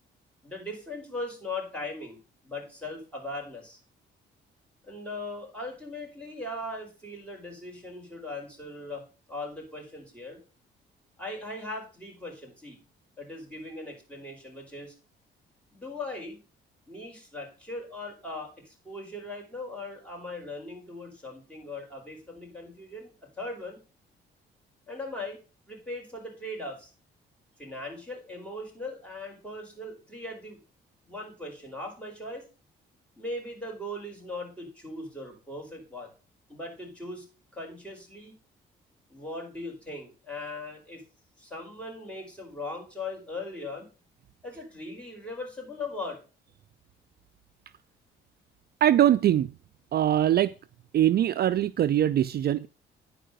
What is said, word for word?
The difference was not timing, but self awareness. And uh, ultimately, yeah, I feel the decision should answer uh, all the questions here. I, I have three questions. See, it is giving an explanation, which is, do I need structure or uh, exposure right now, or am I running towards something or away from the confusion? A third one, and am I prepared for the trade offs? Financial, emotional, and personal. Three at the one question of my choice. Maybe the goal is not to choose the perfect one, but to choose consciously. What do you think? And if someone makes a wrong choice early on, is it really irreversible or what? I don't think uh, like any early career decision